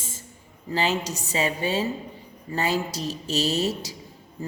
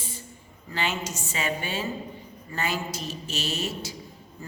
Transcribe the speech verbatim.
ninety-seven, ninety-eight,